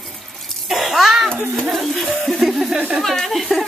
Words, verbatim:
Come on.